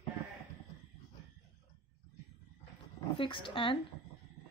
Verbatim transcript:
fixed and